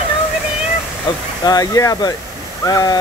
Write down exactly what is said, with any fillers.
over there? Oh, uh, yeah, but, uh...